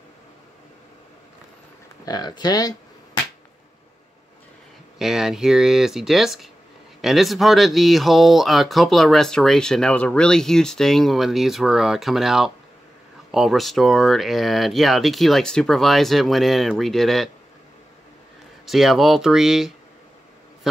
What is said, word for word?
Okay. And here is the disc. And this is part of the whole uh, Coppola restoration. That was a really huge thing when these were uh, coming out. All restored. And yeah, I think he like supervised it, went in and redid it. So you have all three